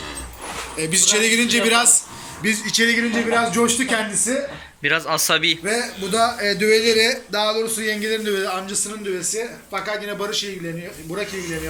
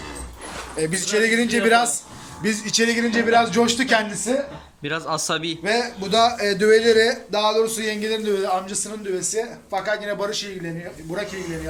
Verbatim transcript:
Ee, biz içeri girince biraz biz içeri girince biraz coştu kendisi. Biraz asabi. Ve bu da e, düveleri, daha doğrusu yengelerin düvesi, amcasının düvesi. Fakat yine Barış ilgileniyor, Burak ilgileniyor.